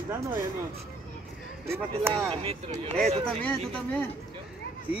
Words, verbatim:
¿Dando o ya no? Rífatela. Eh, tú también, tú también. Sí.